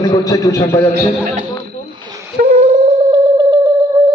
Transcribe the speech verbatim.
করছে টিউশন বাজাচ্ছে।